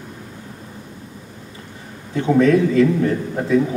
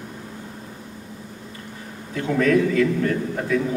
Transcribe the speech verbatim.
Det kunne malet ende med, at den